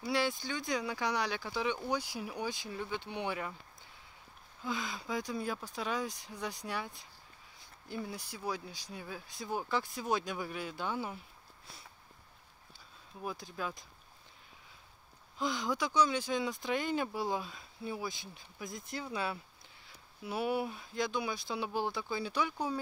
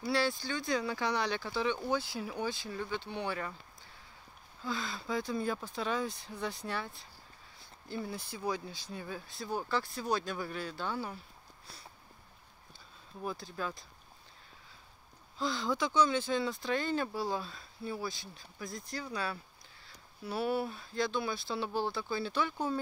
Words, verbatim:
У меня есть люди на канале, которые очень-очень любят море. Поэтому я постараюсь заснять именно сегодняшний, сего, как сегодня выглядит, да, оно. Вот, ребят. Вот такое у меня сегодня настроение было, не очень позитивное. Но я думаю, что оно было такое не только у меня.